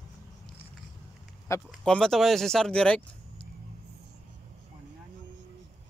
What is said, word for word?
Kuan ba to kayo si Sir direct?